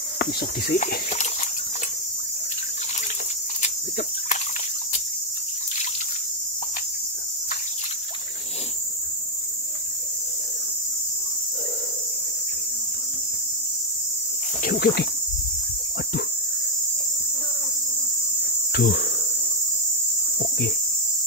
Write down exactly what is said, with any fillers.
Isok di sini. Dekat. Oke, oke, oke. Aduh. Duh. Oke.